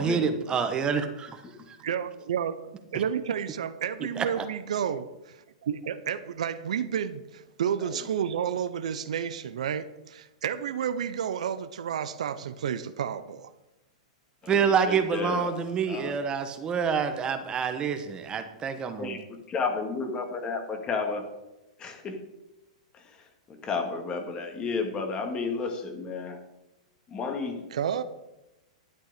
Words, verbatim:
Hit it, uh, Ed. Yo, yo, let me tell you something. Everywhere we go, every, like we've been building schools all over this nation, right? Everywhere we go, Elder Terah stops and plays the Powerball. Feel like it belongs to me, Ed. I swear I, I, I listen. I think I'm a... Macabre, you remember that, Macabre? Macabre, remember that? Yeah, brother. I mean, listen, man. Money... Car?